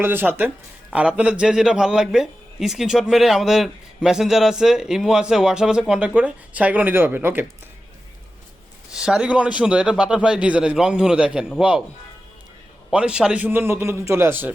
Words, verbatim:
কলেজের সাথে। আর আপনাদের যে যেটা ভালো লাগবে স্ক্রিনশট মেরে আমাদের মেসেঞ্জার আছে, ইমো আছে, হোয়াটসঅ্যাপ আছে, কন্ট্যাক্ট করে শাড়িগুলো নিতে পারবেন। ওকে, শাড়িগুলো অনেক সুন্দর, এটা বাটারফ্লাই ডিজাইন, রং ধুনো দেখেন, ওয়াও, অনেক শাড়ি সুন্দর নতুন নতুন চলে আসে।